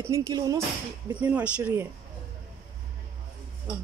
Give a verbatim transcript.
اتنين كيلو ونص ب اتنين وعشرين ريال.